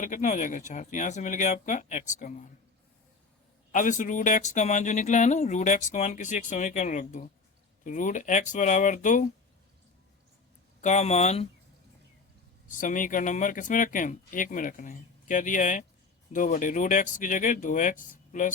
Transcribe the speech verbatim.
कितना हो जाएगा चार। तो यहाँ से मिल गया आपका एक्स का मान। अब इस रूट एक्स का मान जो निकला है ना, रूट एक्स का मान किसी एक समीकरण रख दो, तो रूट एक्स बराबर दो का मान समीकरण नंबर किस में रखें, एक में रखना है। क्या दिया है, दो बटे रूट एक्स की जगह दो एक्स प्लस